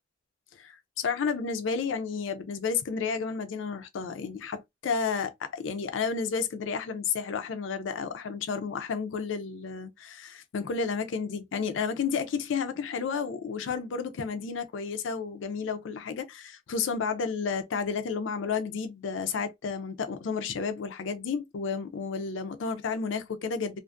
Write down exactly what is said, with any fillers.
بصراحة أنا بالنسبة لي يعني بالنسبة لي اسكندرية أجمل مدينة أنا رحتها، يعني حتى يعني أنا بالنسبة لي اسكندرية أحلى من الساحل وأحلى من الغردقة وأحلى من شرم وأحلى من كل ال من كل الأماكن دي. يعني الأماكن دي أكيد فيها أماكن حلوة، و- وشرم برضو كمدينة كويسة وجميلة وكل حاجة، خصوصا بعد التعديلات اللي هم عملوها جديد ساعة منت- مؤتمر الشباب والحاجات دي و- والمؤتمر بتاع المناخ وكده، جددوا